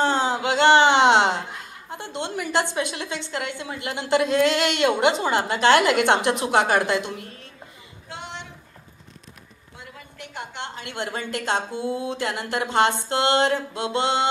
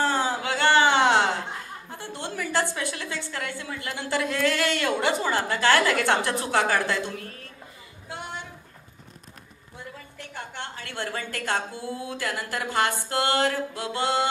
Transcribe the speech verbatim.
बघा आता दोन मिनिटात स्पेशल इफेक्ट्स करायचे म्हटल्यानंतर हे एवढंच होणार ना, काय लगेच आमच्या चुका काढताय तुम्ही. तर वरवंटे काका आणि वरवंटे काकू, त्यानंतर भास्कर, बबन,